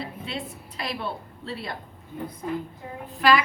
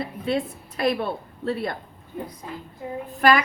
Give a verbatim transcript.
This table, Lydia. You see. Fact